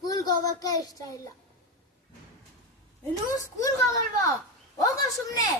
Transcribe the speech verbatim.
ಸ್ಕೂಲ್ಗೆ ಹೋಗಕ್ಕೆ ಇಷ್ಟ ಇಲ್ಲ. ಇನ್ನು ಸ್ಕೂಲ್ಗೆ ಹೋಗಲ್ವಾ? ಹೋಗೋ ಸುಮ್ನೆ.